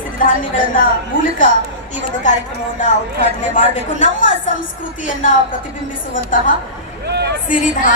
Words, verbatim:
ಸಿರಿಧಾನ್ಯಗಳನ್ನ ಮೂಲಕ ಈ ಒಂದು ಕಾರ್ಯಕ್ರಮವನ್ನ ಉದ್ಘಾಟನೆ ಮಾಡಬೇಕು. ನಮ್ಮ ಸಂಸ್ಕೃತಿಯನ್ನ ಪ್ರತಿಬಿಂಬಿಸುವಂತಹ ಸಿರಿಧಾನ್ಯ